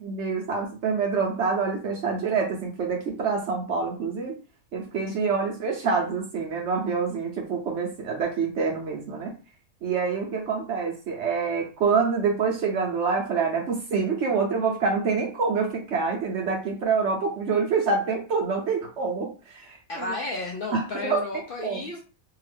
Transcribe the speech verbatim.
Veio, sabe, super amedrontado, olho fechado direto, assim, que foi daqui para São Paulo, inclusive. Eu fiquei de olhos fechados, assim, né, no aviãozinho, tipo, comece... daqui interno mesmo, né? E aí o que acontece? É, quando depois chegando lá, eu falei, ah, não é possível que o outro eu vou ficar, não tem nem como eu ficar, entendeu? Daqui para a Europa com o olho fechado o tempo todo, não tem como. Ah, é, não, para a Não tem Europa como. aí.